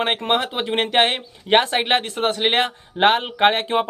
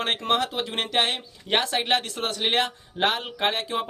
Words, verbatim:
एक महत्त्वाची विनंती आहे, या साईडला दिसत असलेल्या लाल काळ्या किंवा